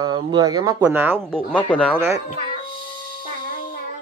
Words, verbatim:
mười cái móc quần áo, bộ móc quần áo đấy.